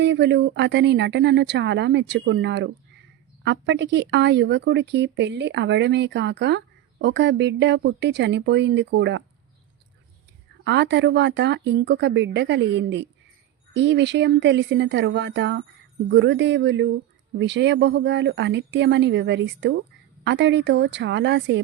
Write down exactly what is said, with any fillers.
దేవులు అతని నటనను చాలా మెచ్చుకున్నారు. అప్పటికి ఆ యువకుడికి పెళ్ళి అవడమే కాక ఒక బిడ్డ పుట్టి చనిపోయింది కూడా. ఆ తరువాత ఇంకొక బిడ్డ కలిగింది. ఈ విషయం తెలిసిన తరువాత గురుదేవులు విషయభోగాలు అనిత్యమని వివరిస్తూ అతడితో చాలాసేపు